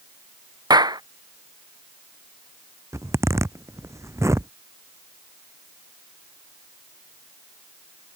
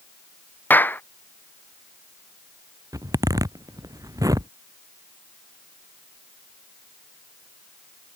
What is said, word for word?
(no speech)